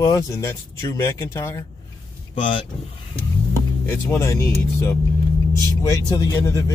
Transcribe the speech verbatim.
was, and that's Drew McIntyre, but it's one I need, so wait till the end of the video.